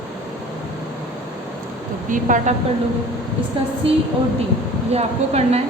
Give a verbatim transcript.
तो B part आप कर लोगे। इसका सी और डी ये आपको करना है।